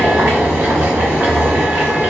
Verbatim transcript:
(no speech)